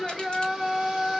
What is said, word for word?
(no speech)